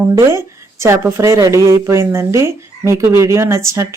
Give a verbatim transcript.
ఉండే చేప fry ready అయిపోయిందండి. మీకు వీడియో నచ్చినట్లు